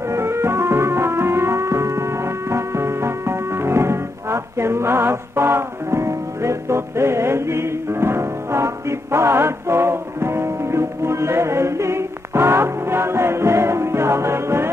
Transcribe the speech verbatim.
Αχ και να σπάρε το τέλει, αχ τι πάρτο, λιουπουλέλη, αχ μια λελέ, μια λελέ.